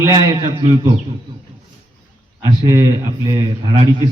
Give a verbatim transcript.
याच्यात मिळतो असे आपले धडाडीचे